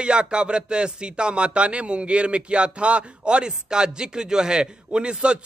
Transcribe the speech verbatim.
या का व्रत सीता माता ने मुंगेर में किया था और इसका जिक्र जो है उन्नीस सौ